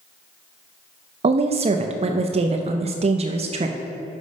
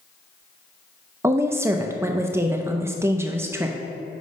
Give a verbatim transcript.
Only a servant went with David on this dangerous trip.